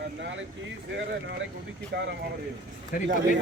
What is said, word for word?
நாளைக்கு சேர நாளைக்கு ஒதுக்கி தாரம் அவரு சரி.